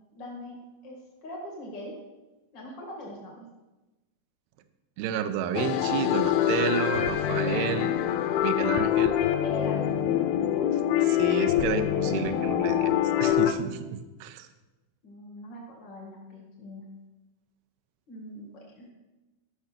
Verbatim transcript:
Dame, es, creo que es Miguel. No, mejor dame los nombres. Leonardo da Vinci, Donatello, Rafael, Miguel Ángel. Sí, es que era imposible que no le dieras. Mm, No me acordaba el apellido. Mm, Bueno.